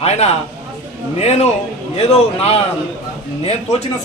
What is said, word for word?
ఆయన నేను ఏదో నా నేను తోచిన